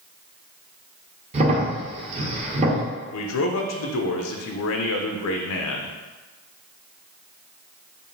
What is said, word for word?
We drove up to the door as if he were any other great man.